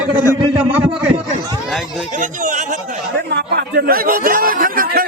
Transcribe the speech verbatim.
মিডিলটা মাপা এক দুই তিন আরে মাপা